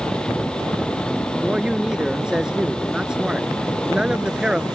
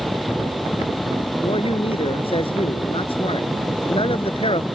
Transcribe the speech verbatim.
Nor you neither, says he, not smart. None of the pair of